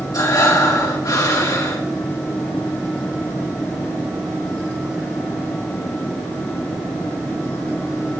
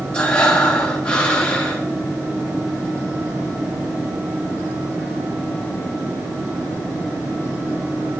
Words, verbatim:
(no speech)